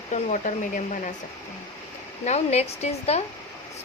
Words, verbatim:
Tone water medium बना सकते हैं। Now next is the